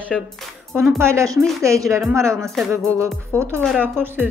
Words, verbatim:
Onun paylaşımı izləyicilərin marağına səbəb olub. Fotolara xoş sözlər